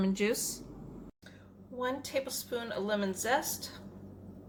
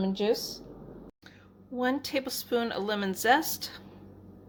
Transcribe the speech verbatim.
lemon juice, one tablespoon of lemon zest,